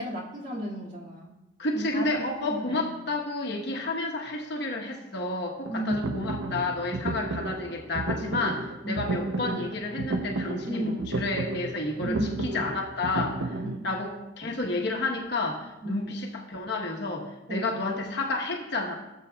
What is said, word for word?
내가 나쁜 사람 되는 거잖아. 그치. 근데 어, 어 고맙다고 얘기하면서 할 소리를 했어. 꼭 갖다줘서 고맙다. 너의 사과를 받아들이겠다. 하지만 내가 몇 번 얘기를 했는데 당신이 목줄에 대해서 이거를 지키지 않았다 라고 계속 얘기를 하니까 눈빛이 딱 변하면서 내가 너한테 사과했잖아.